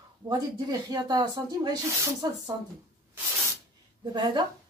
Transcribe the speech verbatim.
وغادي ديريه خياطه سنتيم غيشد خمسة د السنتيم. دابا هذا